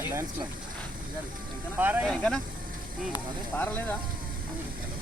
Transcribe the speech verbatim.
పార లేదా